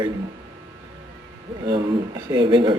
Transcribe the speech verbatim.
Um, kasi when